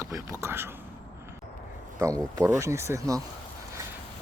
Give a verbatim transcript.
Я покажу. Там був порожній сигнал,